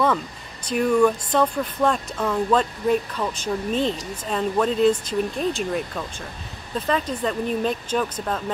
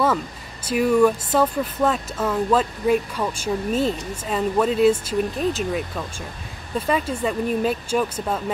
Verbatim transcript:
to self-reflect on what rape culture means and what it is to engage in rape culture. The fact is that when you make jokes about